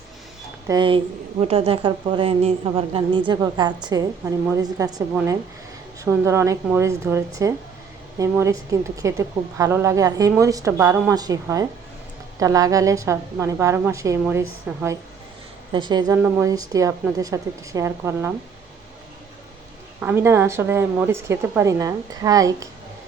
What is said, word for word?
তাই ওটা দেখার পরে আবার নিজেকে গাছে মানে মরিচ গাছে বনের সুন্দর অনেক মরিচ ধরেছে। এই মরিচ কিন্তু খেতে খুব ভালো লাগে, আর এই মরিচটা বারো মাসই হয়, এটা লাগালে সব মানে বারো মাসে এই মরিচ হয়। তাই সেই জন্য মরিচটি আপনাদের সাথে একটু শেয়ার করলাম। আমি না আসলে মরিচ খেতে পারি না, খাই